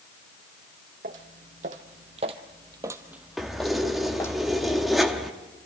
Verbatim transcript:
(no speech)